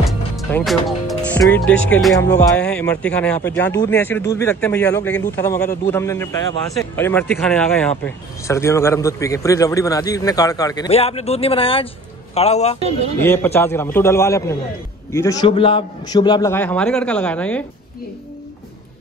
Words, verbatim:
Thank you. Sweet dish के लिए हम लोग आए हैं इमरती खाने यहाँ पे, जहाँ दूध नहीं है। एक्चुअली दूध भी रखते हैं भैया लोग, लेकिन दूध खत्म हो गया तो दूध हमने निपटाया वहाँ से और इमरती खाने आ गए यहाँ पे। सर्दियों में गर्म दूध पी के पूरी रबड़ी बना दी इतने काट काट के। भैया आपने दूध नहीं बनाया आज, काढ़ा हुआ? ये पचास ग्राम तो डलवा ले अपने में। ये जो शुभ लाभ शुभ लाभ लगाया हमारे घर का लगाया ना, ये